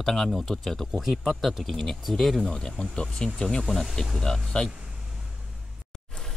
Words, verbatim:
型紙を取っちゃうと、こう引っ張った時にね、ずれるので、ほんと慎重に行ってください。